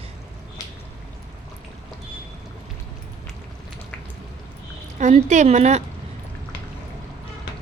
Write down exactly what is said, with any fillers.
అంతే మన